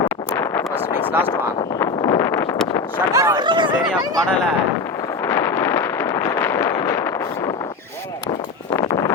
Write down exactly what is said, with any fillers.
first innings last one shot பால் சரியா படல